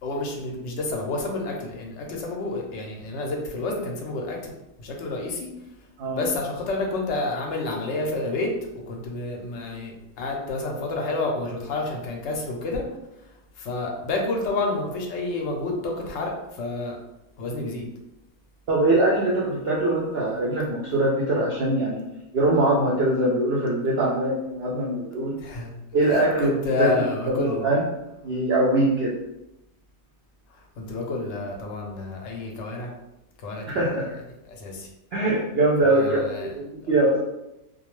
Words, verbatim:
هو مش مش ده السبب، هو سبب الاكل، يعني الاكل سببه، يعني ان انا زدت في الوزن كان سببه الاكل مش اكل رئيسي. اه. بس عشان خاطر انا كنت عامل عمليه في البيت، وكنت ب- ما قعدت مثلا فتره حلوه ومش بتحرك عشان كان كسر وكده، فباكل طبعا ومفيش اي مجهود طاقه حرق، فوزني بيزيد. طب ايه الاكل اللي انت كنت بتاكله وانت رجلك مكسوره يا بيتر، عشان يعني يرم عظمه كده زي ما بيقولوا في البيت عندنا، يرم عظمه لما بتقول ايه الاكل اللي كنت كنت بتاكله آه، اللي هو باكل فاهم يقويك كده؟ كنت باكل آه، طبعا آه، اي كوارع. كوارع دي يعني اساسي. جامده قوي الكلام ده، كوارع. بتموت فيها.